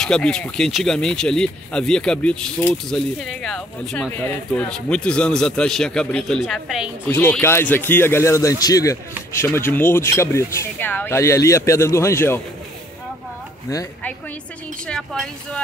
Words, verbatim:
cabritos, é. porque antigamente ali havia cabritos soltos ali. Que legal, vamos Eles mataram saber. todos. Muitos anos atrás tinha cabrito ali. Aprende. Os locais aqui, a galera da antiga, chama de Morro dos Cabritos. Legal. Tá, e ali é a Pedra do Rangel. Uhum. Né? Aí com isso a gente, após o